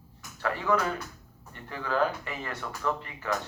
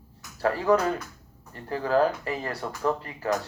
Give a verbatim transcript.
자, 이거를 인테그랄 a에서부터 b까지